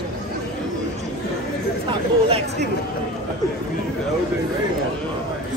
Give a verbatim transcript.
It's not full X,